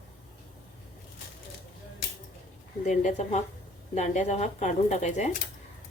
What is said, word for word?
देंड्याचा भाग दांड्याचा भाग काढून टाकायचा आहे